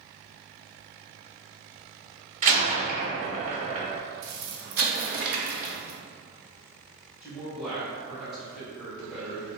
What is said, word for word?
Two more black, perhaps to fit her better.